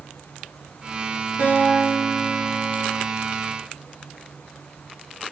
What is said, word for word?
(no speech)